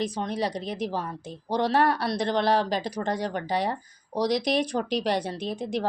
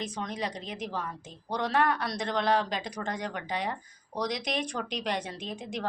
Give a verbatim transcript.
ਬੜੀ ਸੋਹਣੀ ਲੱਗ ਰਹੀ ਹੈ ਦੀਵਾਨ ਤੇ। ਔਰ ਉਹ ਨਾ ਅੰਦਰ ਵਾਲਾ ਬੈੱਡ ਥੋੜਾ ਜਿਹਾ ਵੱਡਾ ਆ, ਉਹਦੇ ਤੇ ਛੋਟੀ ਪੈ ਜਾਂਦੀ ਹੈ ਤੇ ਦੀਵਾਨ